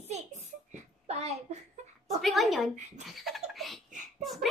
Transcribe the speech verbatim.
six, five. Spring onion. Spring